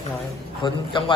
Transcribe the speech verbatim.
คนจังหวัด